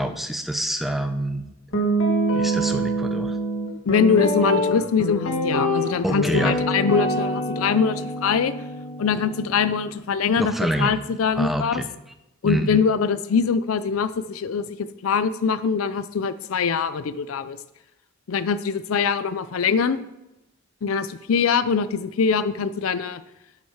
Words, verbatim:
Ist das, ähm, wie ist das so in Ecuador? Wenn du das normale Touristenvisum hast, ja. Also dann kannst okay, du halt ja. drei Monate, hast du drei Monate frei und dann kannst du drei Monate verlängern, dafür zahlst du dann ah, okay. was. Und mhm. wenn du aber das Visum quasi machst, das ich, das ich jetzt plane zu machen, dann hast du halt zwei Jahre, die du da bist. Und dann kannst du diese zwei Jahre nochmal verlängern. Und dann hast du vier Jahre und nach diesen vier Jahren kannst du deine